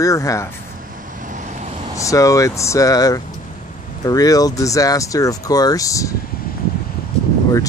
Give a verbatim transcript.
rear half. So it's uh, a real disaster, of course. We're